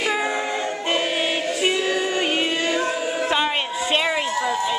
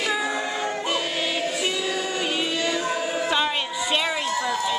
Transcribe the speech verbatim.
birthday to you. Sorry, it's Sherry's birthday.